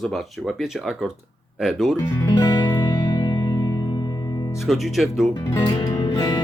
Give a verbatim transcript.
Zobaczcie, łapiecie akord E-dur, schodzicie w dół,